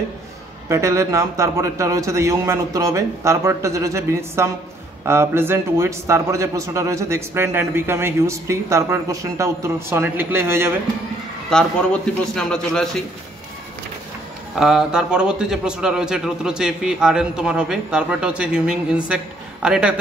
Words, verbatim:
প্যাটেলের নাম, তারপরেরটা রয়েছে দ্য ইয়ং ম্যান উত্তর হবে, তারপরেরটা যে রয়েছে বিনিথ সাম প্লেজেন্ট উইটস, তারপরে যে প্রশ্নটা রয়েছে the explained and become a huge tree, তারপরের কোশ্চেনটা উত্তর সনেট লিখলেই হয়ে যাবে। তার পরবর্তী প্রশ্নে আমরা চলে আসি। তার পরবর্তী যে প্রশ্নটা রয়েছে এটার উত্তর হচ্ছে এফি আর এন তোমার হবে, তারপরটা হচ্ছে হিউমিং ইনসেক্ট, আর এটাতে